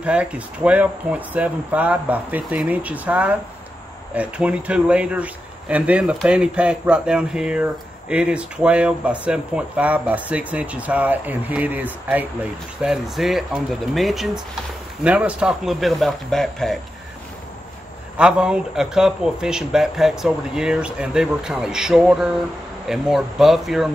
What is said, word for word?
pack is twelve point seven five by fifteen inches high at twenty-two liters. And then the fanny pack right down here, it is twelve by seven point five by six inches high, and it is eight liters. That is it on the dimensions. Now let's talk a little bit about the backpack. I've owned a couple of fishing backpacks over the years, and they were kind of shorter and more buffier,